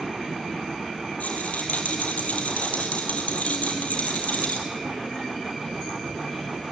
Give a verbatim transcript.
(no speech)